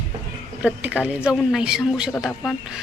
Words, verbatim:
प्रत्येकाला जाऊन नाही सांगू शकत आपण.